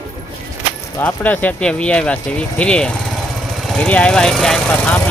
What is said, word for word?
તો આપણે છે તે વી આવ્યા છે વી ઘીરે ઘીરે આવ્યા એટલે આ સાંભળે